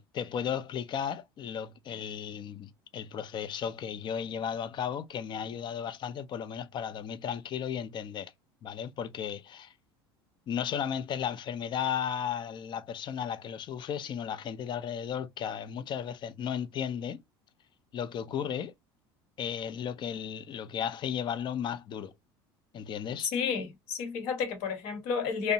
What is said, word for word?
te puedo explicar lo, el, el proceso que yo he llevado a cabo que me ha ayudado bastante, por lo menos para dormir tranquilo y entender, ¿vale? Porque no solamente es la enfermedad la persona la que lo sufre, sino la gente de alrededor que muchas veces no entiende lo que ocurre, eh, es lo que, lo que hace llevarlo más duro, ¿entiendes? Sí, sí, fíjate que, por ejemplo, el día